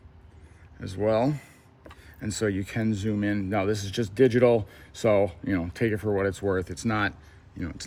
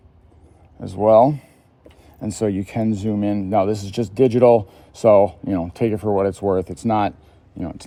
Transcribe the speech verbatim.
as well. And so you can zoom in. Now this is just digital, so, you know, take it for what it's worth. It's not, you know, it's